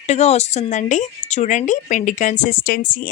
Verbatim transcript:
సాఫ్ట్గా వస్తుందండి. చూడండి పిండి కన్సిస్టెన్సీ